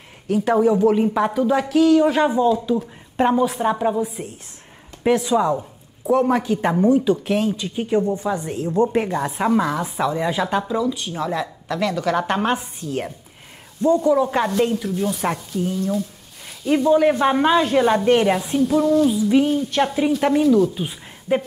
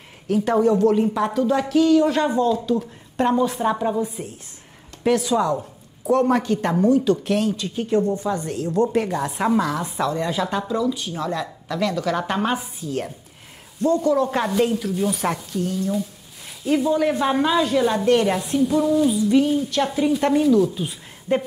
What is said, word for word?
Então eu vou limpar tudo aqui e eu já volto para mostrar para vocês. Pessoal, como aqui tá muito quente, o que que eu vou fazer? Eu vou pegar essa massa, olha, ela já tá prontinha, olha, tá vendo que ela tá macia. Vou colocar dentro de um saquinho e vou levar na geladeira assim por uns vinte a trinta minutos.